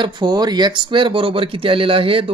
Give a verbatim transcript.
four x square बरोबर किती आलेला आहे